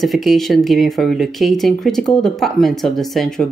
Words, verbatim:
Justification given for relocating critical departments of the Central